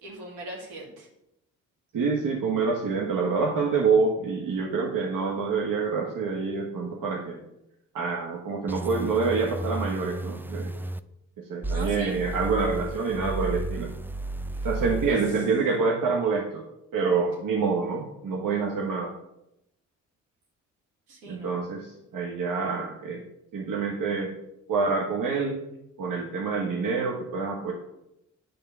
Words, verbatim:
Y fue un mero accidente. Sí, sí, fue un mero accidente, la verdad bastante bobo y, y yo creo que no, no debería agarrarse de ahí de pronto para que, ah, como que no, puede, no debería pasar a mayores, ¿no? Que, que se No, sí, extrañe algo en la relación y nada por el estilo. O sea, se entiende, se es, entiende que puede estar molesto, pero ni modo, ¿no? No podéis hacer nada. sí, no. Entonces, ahí ya eh, simplemente cuadrar con él, con el tema del dinero, que puedas apoyar